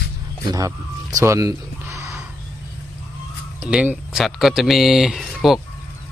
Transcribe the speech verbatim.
นะครับส่วนเลี้ยงสัตว์ก็จะมีพวก